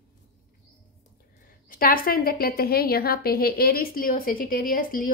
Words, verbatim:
Star sign देख लेते हैं। यहाँ पे है एरिस, लियो, सेजिटेरियस, लियो